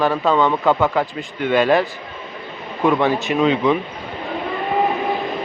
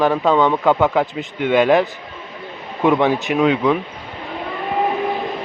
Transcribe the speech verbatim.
Bunların tamamı kapak açmış düveler. Kurban için uygun.